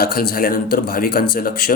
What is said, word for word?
दाखल झाल्यानंतर भाविकांचं लक्ष